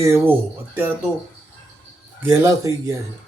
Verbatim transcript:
એવો અત્યારે તો ગેલા થઈ ગયા છે.